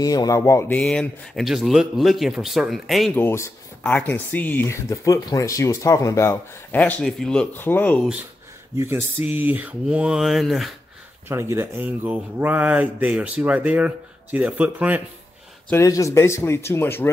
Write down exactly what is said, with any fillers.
When I walked in and just look looking from certain angles, I can see the footprint she was talking about. Actually, if you look close, you can see one, I'm trying to get an angle right there. See right there? See that footprint? So there's just basically too much